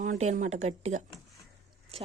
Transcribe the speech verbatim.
బాగుంటాయి అన్నమాట గట్టిగా.